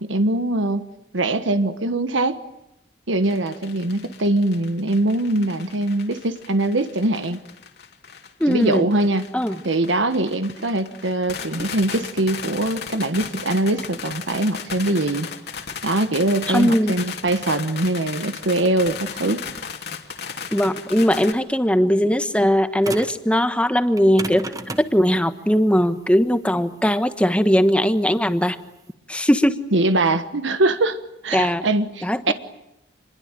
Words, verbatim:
thì em muốn ờ, rẽ thêm một cái hướng khác. Ví dụ như là thay vì marketing thì em muốn làm thêm business analyst chẳng hạn. Chỉ ví dụ Ừ. thôi nha. Ừ. Thì đó thì em có thể ờ, tìm hiểu thêm cái skill của các bạn business analyst rồi cần phải học thêm cái gì. Đó kiểu phải học Không. thêm Python hay là ét quy eo rồi các thứ. Vâng, nhưng mà em thấy cái ngành business uh, analyst nó hot lắm nha, kiểu ít người học nhưng mà kiểu nhu cầu cao quá trời, hay bây giờ em nhảy nhảy ngành ta. Gì vậy bà? Chà, Em đó em